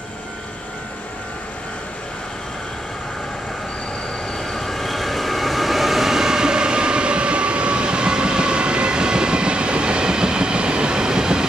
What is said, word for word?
(no speech)